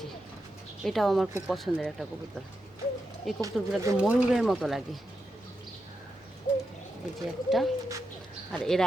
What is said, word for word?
এটাও আমার খুব পছন্দের একটা কবুতর। এই কবুতরগুলো একদম ময়ূরের মতো লাগে। এই যে একটা, আর এরা